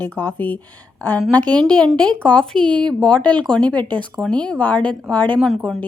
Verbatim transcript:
coffee నాకేంటి అంటే coffee bottle కొని పెట్టేసుకొని వాడే వాడామనుకోండి